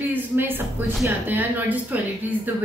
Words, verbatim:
में सब कुछ ही आता है, नॉट जस्ट टॉयलेटरीज, द